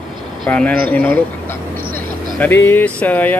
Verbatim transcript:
panel Inolux. Tadi saya